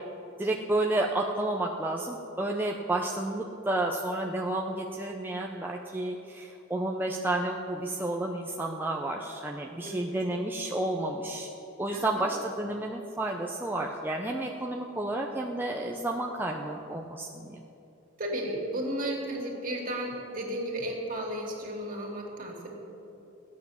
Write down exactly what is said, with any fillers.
direkt böyle atlamamak lazım. Öyle başlanılıp da sonra devamı getirilmeyen belki on on beş tane hobisi olan insanlar var. Hani bir şey denemiş, olmamış. O yüzden başta denemenin faydası var. Yani hem ekonomik olarak hem de zaman kaybı olmasın diye. Tabii bunların, hani, birden dediğin gibi en pahalı enstrümanı almaktansa